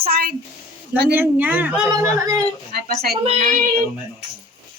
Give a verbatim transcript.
Side. Ganyan niya. Ay, pa-side mo na.